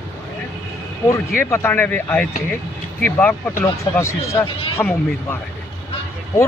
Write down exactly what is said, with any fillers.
और ये बताने वे आए थे कि बागपत लोकसभा सीट से हम उम्मीदवार हैं।